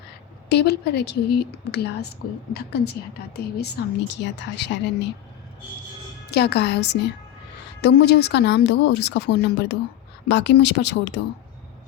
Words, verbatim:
Table पर रखी हुई ग्लास को ढक्कन से हटाते हुए सामने किया था शैरन ने। क्या कहा है उसने? तुम मुझे उसका नाम दो और उसका फ़ोन नंबर दो, बाकी मुझ पर छोड़ दो।